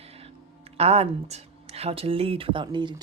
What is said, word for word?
and how to lead without needing